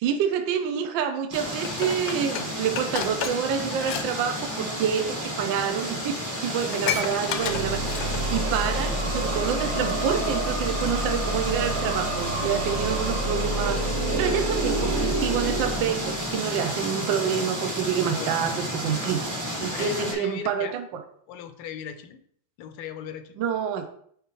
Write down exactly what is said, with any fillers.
Sí, fíjate, mi hija muchas veces le cuesta doce horas llegar al trabajo, ¿por qué? Porque pararon y vuelven a parar, y vuelven a parar, y paran, sobre todo los del transporte, entonces después no saben cómo llegar al trabajo. Ya tenían algunos problemas, pero ellas son bien comprensivos en esa empresa, así que no le hacen un problema porque llegue más tarde, se complica. ¿A ella le Entienden que gustaría es un vivir par de allá? transporte. ¿O le gustaría vivir a Chile? ¿Le gustaría volver a Chile? No,